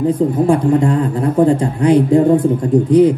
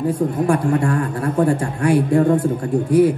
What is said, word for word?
ในส่วนของบัตรธรรมดานะครับก็จะจัดให้ได้ร่วมสนุกกันอยู่ที่